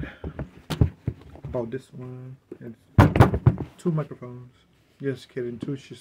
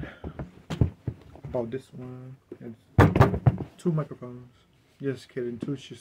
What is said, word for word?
I bought this one. It's two microphones. Just kidding, two